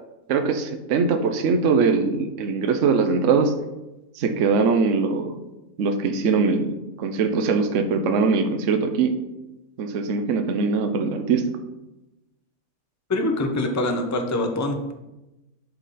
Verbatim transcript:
creo que setenta por ciento del el ingreso de las entradas se quedaron lo- los que hicieron el concierto, o sea, los que prepararon el concierto aquí. Entonces, imagínate, no hay nada para el artista. Pero yo creo que le pagan aparte a Bad Bunny.